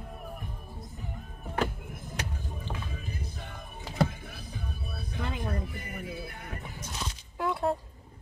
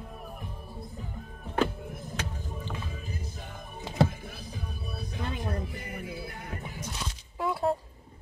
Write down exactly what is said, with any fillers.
I think we're going to keep one of those. Okay.